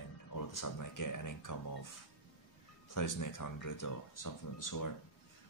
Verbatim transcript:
all of a sudden I get an income of one thousand eight hundred or something of the sort,